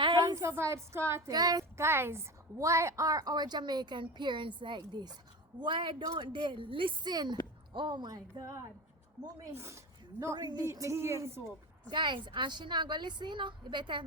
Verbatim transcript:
Transfer Vibes Cartel. Guys, guys, why are our Jamaican parents like this? Why don't they listen? Oh my God, mommy, not beat the kids up. Guys, and she not gonna listen, you know. You better